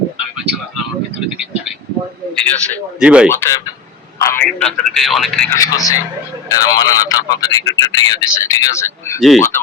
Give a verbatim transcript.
আমি বাচ্চা আমার ভিতরে থেকে থাকে, ঠিক আছে? জি ভাই, আমি তাদেরকে অনেক রিকোয়েস্ট করছি, তারা মানে না, তারপর রিকোয়েস্টটা ইয়ে দিছে, ঠিক আছে? জি।